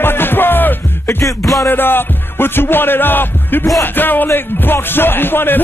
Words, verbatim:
like a bird and get blunted up. What you wanted up? You be a derelict buckshot who wanted